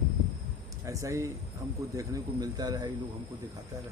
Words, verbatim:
ऐसा ही हमको देखने को मिलता रहा, ये लोग हमको दिखाता रहा।